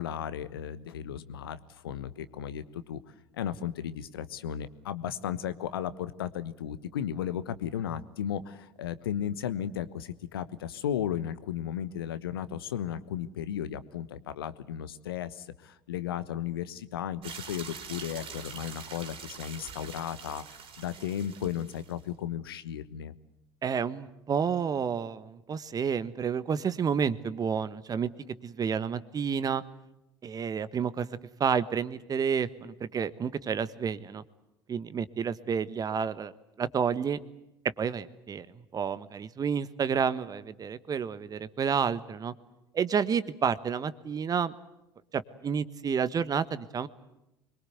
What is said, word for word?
eh, dello smartphone che, come hai detto tu, è una fonte di distrazione abbastanza, ecco, alla portata di tutti. Quindi volevo capire un attimo, ehm, tendenzialmente, ecco, se ti capita solo in alcuni momenti della giornata o solo in alcuni periodi, appunto hai parlato di uno stress legato all'università, in questo periodo oppure ecco, è ormai una cosa che si è instaurata da tempo e non sai proprio come uscirne. Eh, un po' un po' sempre, per qualsiasi momento è buono, cioè metti che ti svegli alla mattina e la prima cosa che fai, prendi il telefono perché comunque c'hai la sveglia, no, quindi metti la sveglia, l la togli e poi vai a vedere un po' magari su Instagram, vai a vedere quello, vai a vedere quell'altro, no, e già lì ti parte la mattina, cioè inizi la giornata diciamo